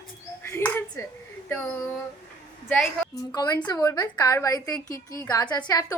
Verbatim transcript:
ঠিক আছে? তো যাই হোক, কমেন্টসে বলবে কার বাড়িতে কি কি গাছ আছে। আর